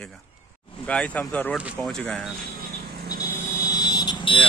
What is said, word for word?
Guys हम तो road पे पहुंच गए हैं। ये